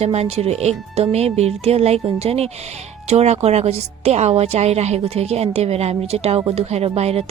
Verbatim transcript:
मान्छेहरू एकदमै भिड थियो, लाइक हुन्छ नि चोरा कराको जस्तै आवाज आइराखेको थियो कि। अनि त्यही भएर हामीले चाहिँ टाउको दुखाएर बाहिर